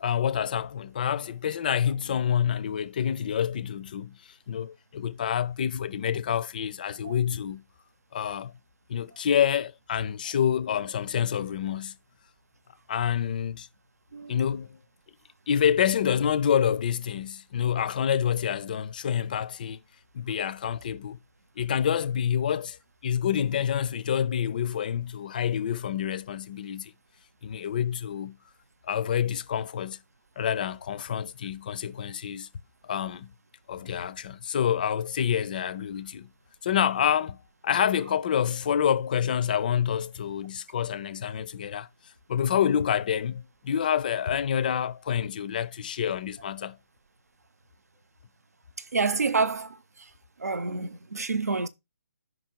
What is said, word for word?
uh, what has happened. Perhaps a person that hit someone and they were taken to the hospital to, you know, they could perhaps pay for the medical fees as a way to, uh, you know, care and show um some sense of remorse. And you know, if a person does not do all of these things, you know, acknowledge what he has done, show empathy, be accountable, it can just be what his good intentions will just be a way for him to hide away from the responsibility, you know, a way to avoid discomfort rather than confront the consequences um of their actions. So I would say yes, I agree with you. So now um I have a couple of follow-up questions I want us to discuss and examine together. But before we look at them, do you have uh, any other points you'd like to share on this matter? Yeah, I still have um few points.